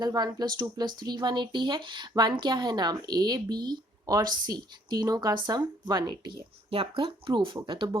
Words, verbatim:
One plus two plus three one eighty है, one क्या है नाम, ए बी और सी तीनों का सम वन एटी है, ये आपका प्रूफ होगा। तो